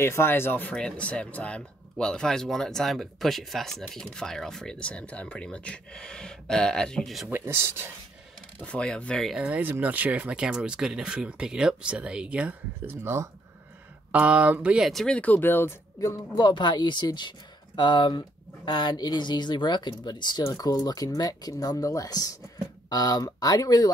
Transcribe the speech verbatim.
it fires all three at the same time. Well, it fires one at a time, but push it fast enough, you can fire all three at the same time, pretty much. Uh, as you just witnessed before your very eyes. I'm not sure if my camera was good enough to even pick it up, so there you go. There's more. Um, but yeah, it's a really cool build. A lot of part usage. Um, and it is easily broken, but it's still a cool looking mech nonetheless. Um, I didn't really like